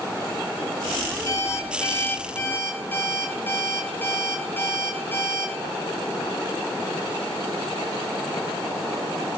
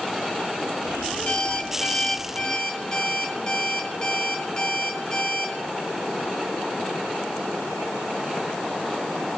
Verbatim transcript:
(no speech)